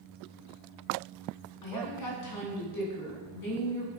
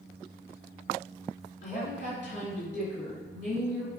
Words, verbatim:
I haven't got time to dicker. Name your